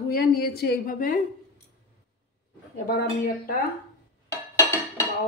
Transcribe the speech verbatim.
ধুয়ে নিয়েছি এইভাবে। এবার আমি একটা